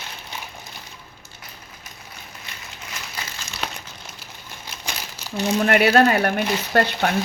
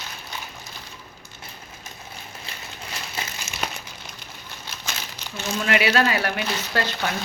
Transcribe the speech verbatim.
உங்கள் முன்னாடியே தான் நான் எல்லாமே டிஸ்பேச் பண்ணுறேன்.